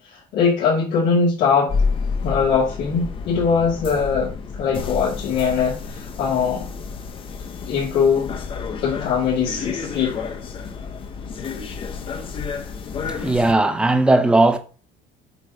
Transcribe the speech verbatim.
Like uh, we couldn't stop uh, laughing. It was uh, like watching an uh, improved uh, comedy skit. Yeah, and that laugh